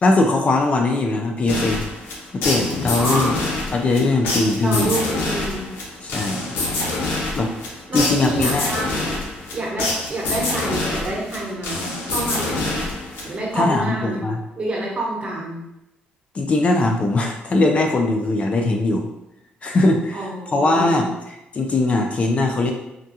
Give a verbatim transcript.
ล่าสุดเขาคว้ารางวัลนี้อยู่นะครับ พี เอฟ เอ นักเตะดาวรุ่งอาจจะได้เล่นปีนี้ใช่แบบจริงๆปีแรกอยากได้อยากได้ใครอยากได้ใครมาเข้ามาถ้าถามผมนะหรืออยากได้กองกลางจริงๆถ้าถามผมถ้าเลือกได้คนหนึ่งคืออยากได้เทนอยู่เพราะว่าจริงๆอ่ะเทนน่ะเขาเรียก